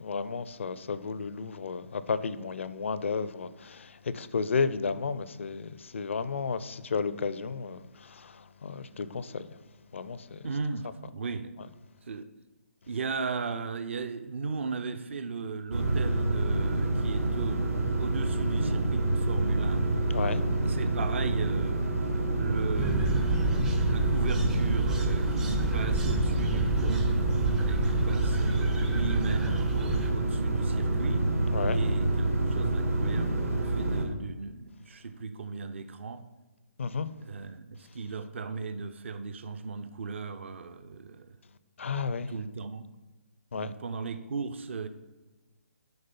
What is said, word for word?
Vraiment, ça, ça vaut le Louvre à Paris. Bon, il y a moins d'œuvres exposées, évidemment, mais c'est c'est vraiment, si tu as l'occasion, euh, euh, je te le conseille. Vraiment, c'est c'est Hmm, sympa. oui. Ouais. C'est- Il y a, il y a- nous, on avait fait le- l'hôtel de, qui est au, au-dessus du circuit de Formule un. Ouais. C'est pareil, euh, le, la couverture euh, qui passe au-dessus du pont et qui passe euh, huit mètres au- au-dessus du circuit, Ouais. et quelque chose d'incroyable, fait de- d'une, je sais plus combien d'écrans, Mhm. euh, ce qui leur permet de faire des changements de couleur euh, Ah oui. tout le temps. Ouais. Donc pendant les courses,